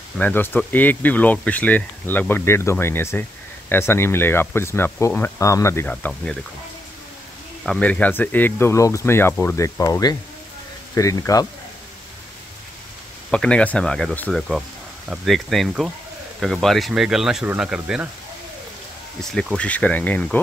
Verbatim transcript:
मैं दोस्तों एक भी व्लॉग पिछले लगभग डेढ़ दो महीने से ऐसा नहीं मिलेगा आपको जिसमें आपको मैं आम ना दिखाता हूँ। ये देखो, अब मेरे ख्याल से एक दो व्लॉग्स में ही आप और देख पाओगे, फिर इनका पकने का समय आ गया दोस्तों। देखो अब अब देखते हैं इनको, क्योंकि बारिश में गलना शुरू ना कर देना, इसलिए कोशिश करेंगे इनको